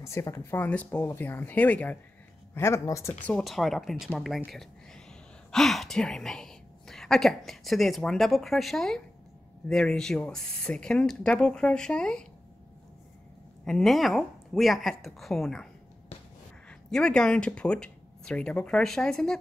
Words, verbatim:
Let's see if I can find this ball of yarn. Here we go. I haven't lost it. It's all tied up into my blanket. Ah, dearie me. Okay, so there's one double crochet. There is your second double crochet. And now we are at the corner. You are going to put three double crochets in that